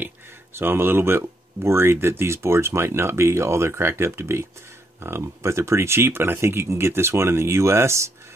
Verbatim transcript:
So I'm a little bit worried that these boards might not be all they're cracked up to be. Um, but they're pretty cheap, and I think you can get this one in the U S